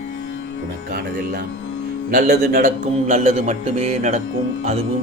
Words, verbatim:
உனக்கானதெல்லாம் நல்லது நடக்கும், நல்லது மட்டுமே நடக்கும். அதுவும்